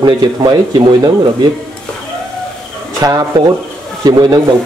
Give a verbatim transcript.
này chỉ mấy chỉ mùi nắng rồi biết cha post chỉ mùi nắng bằng